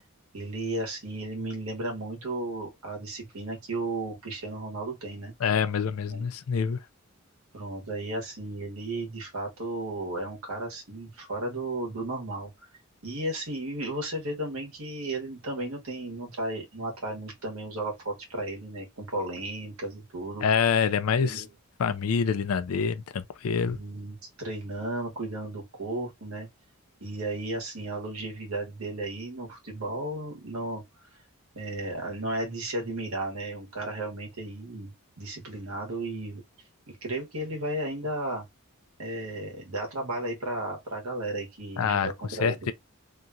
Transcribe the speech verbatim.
Ele, assim, ele me lembra muito a disciplina que o Cristiano Ronaldo tem, né? É, mais ou menos nesse nível. Pronto, aí assim, ele de fato é um cara assim, fora do, do normal. E assim, e você vê também que ele também não tem, não atrai, não atrai muito também os holofotes para ele, né? Com polêmicas e tudo. É, ele é mais Ele, família ali na dele, tranquilo. hum, treinando, cuidando do corpo, né? E aí, assim, a longevidade dele aí no futebol não é, não é de se admirar, né? Um cara realmente aí disciplinado e, e creio que ele vai ainda é, dar trabalho aí pra, pra galera aí que Ah, joga com contra ele. certeza.